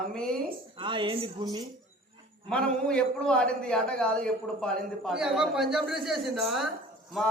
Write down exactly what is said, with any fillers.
అమ్మి ఏంది భూమి మనము ఎప్పుడు ఆడింది ఆట కాదు, ఎప్పుడు పాడింది పాట. పంజాబ్ డ్రెస్ చేసిందా?